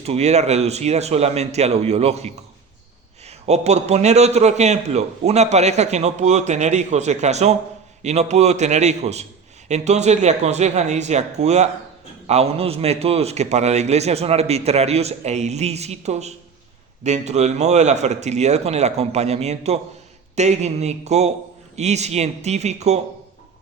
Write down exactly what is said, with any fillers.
estuviera reducida solamente a lo biológico. O por poner otro ejemplo, una pareja que no pudo tener hijos, se casó y no pudo tener hijos. Entonces le aconsejan y dice, acuda a unos métodos que para la iglesia son arbitrarios e ilícitos dentro del modo de la fertilidad, con el acompañamiento técnico y científico